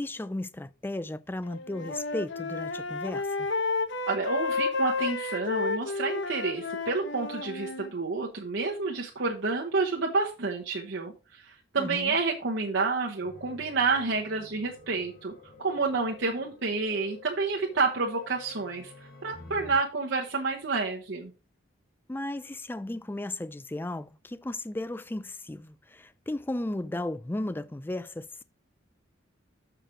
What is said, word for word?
Existe alguma estratégia para manter o respeito durante a conversa? Olha, ouvir com atenção e mostrar interesse pelo ponto de vista do outro, mesmo discordando, ajuda bastante, viu? Também é Uhum. recomendável combinar regras de respeito, como não interromper e também evitar provocações, para tornar a conversa mais leve. Mas e se alguém começa a dizer algo que considera ofensivo? Tem como mudar o rumo da conversa?